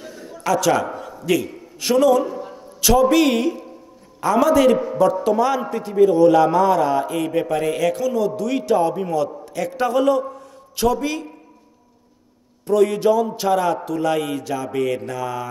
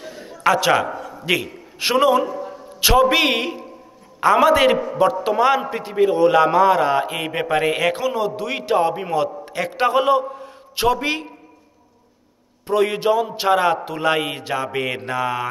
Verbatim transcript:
আচ্ছা জি শুনুন, ছবি আমাদের বর্তমান পৃথিবীর ওলামারা এই ব্যাপারে এখনো দুইটা অভিমত। একটা হলো ছবি প্রয়োজন ছাড়া তোলাই যাবে না।